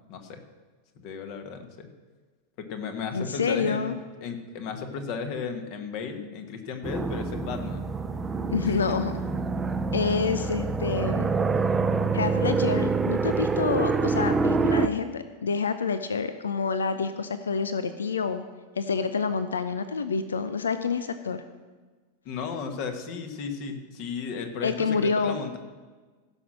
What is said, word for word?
No sé, si te digo la verdad, no sé. Porque me, me hace ¿En pensar en, en, me hace pensar en, en Bale, en Christian Bale, pero ese es Batman. No, es este, Heath Ledger. ¿Tú has visto, o sea, películas de Heath Ledger, como las diez cosas que odio sobre ti o El secreto en la montaña? ¿No te las has visto? ¿No sabes quién es ese actor? No, o sea, sí, sí, sí, sí, el, por El ejemplo, que Secreto en la murió. Montaña.